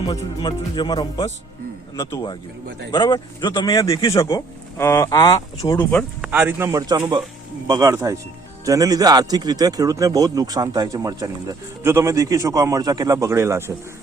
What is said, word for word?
મચું જેમાં રંપસ નતું વાગ્યું. બરાબર, જો તમે અહીંયા દેખી શકો આ છોડ ઉપર આ રીતના મરચાનો બગાડ થાય છે, જેને લીધે આર્થિક રીતે ખેડૂતને બહુ જ નુકસાન થાય છે મરચાની અંદર. જો તમે દેખી શકો આ મરચા કેટલા બગડેલા છે.